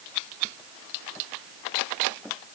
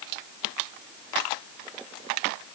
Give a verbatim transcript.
(no speech)